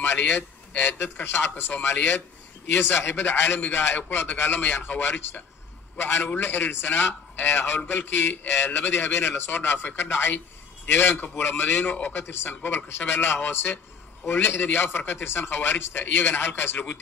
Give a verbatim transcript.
Soomaaliyeed ee dadka shacabka Soomaaliyeed iyo saaxiibada caalamiga ah ee kula dagaalamayaan khawaarijta waxaana uu la xiriirsanaa hawlgalkii labadii habeen ee la soo dhaafay ka dhacay deegaanka Buulamadeeno oo ka tirsan gobolka Shabeellaha Hoose oo lixdan iyo afar ka tirsan khawaarijta iyagana halkaas lagu